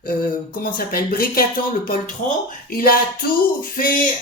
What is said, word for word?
euh, comment ça s'appelle, bricatant le poltron, il a tout fait